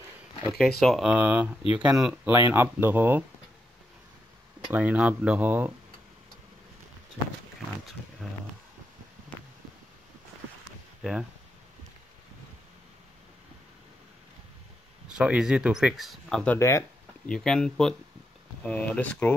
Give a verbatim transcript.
Okay, so uh, you can line up the hole, line up the hole. Yeah, so easy to fix. After that, you can put uh, the screw.